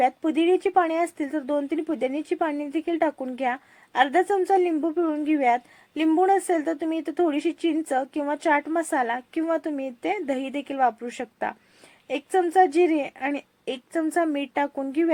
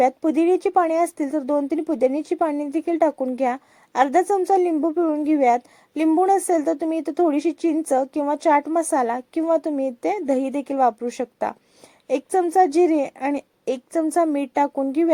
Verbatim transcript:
यात पुदिन्याची पाने असतील तर दोन तीन पुदिन्याची पाने देखील टाकून घ्या. अर्धा चमचा लिंबू पिळून घेऊयात. लिंबू नसेल तर तुम्ही इथे थोडीशी चिंच किंवा चाट मसाला किंवा तुम्ही इथे दही देखील वापरू शकता. एक चमचा जिरे आणि एक चमचा मीठ टाकून घेऊया.